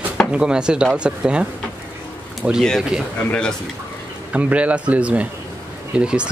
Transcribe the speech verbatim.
इनको मैसेज डाल सकते हैं। और ये देखिए अम्ब्रेला स्लीव, अम्ब्रेला स्लीव्स में ये देखिए